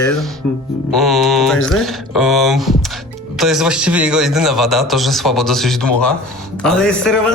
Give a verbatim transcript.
Potężny? Um, to jest właściwie jego jedyna wada, to że słabo dosyć dmucha. Ale jest sterowany